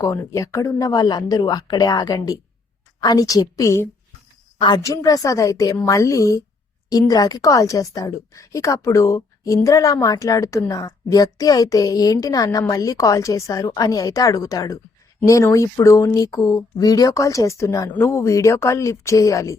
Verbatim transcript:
ఒప్పుకోను, ఎక్కడున్న వాళ్ళందరూ అక్కడే ఆగండి అని చెప్పి అర్జున్ ప్రసాద్ అయితే మళ్ళీ ఇంద్రకి కాల్ చేస్తాడు. ఇక అప్పుడు ఇంద్రలా మాట్లాడుతున్న వ్యక్తి అయితే ఏంటి నాన్న మళ్ళీ కాల్ చేశారు అని అయితే అడుగుతాడు. నేను ఇప్పుడు నీకు వీడియో కాల్ చేస్తున్నాను, నువ్వు వీడియో కాల్ లిఫ్ట్ చేయాలి,